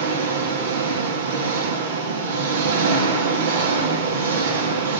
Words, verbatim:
(no speech)